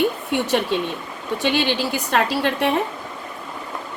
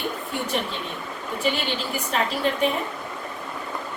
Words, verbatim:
Future के लिए। तो चलिए रीडिंग की स्टार्टिंग करते हैं।